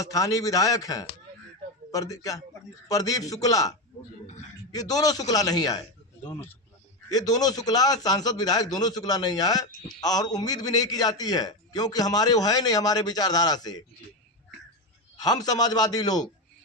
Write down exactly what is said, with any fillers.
स्थानीय विधायक हैं प्रदीप शुक्ला, ये दोनों शुक्ला नहीं आए, दोनों ये दोनों शुक्ला सांसद विधायक दोनों शुक्ला नहीं आए और उम्मीद भी नहीं की जाती है, क्योंकि हमारे वो है नहीं, हमारे विचारधारा से हम समाजवादी लोग